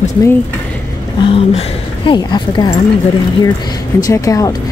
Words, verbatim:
with me. Um, hey, I forgot. I'm gonna go down here and check out